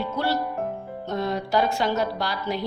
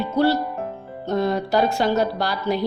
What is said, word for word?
बिल्कुल तर्कसंगत बात नहीं